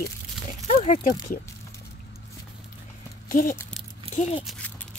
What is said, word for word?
cute. Oh, her so cute. Get it. Get it.